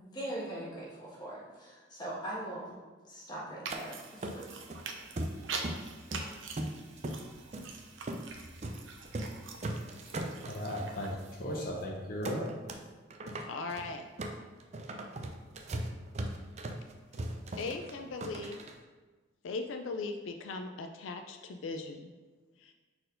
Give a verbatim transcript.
very, very grateful for. So I will stop right there. All right, thank you, Joyce. I think you're up. All right. Faith and belief, faith and belief become attached to vision.